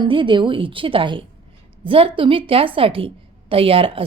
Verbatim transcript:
संधी देऊ इच्छित आहे. जर तुम्ही त्यासाठी तयार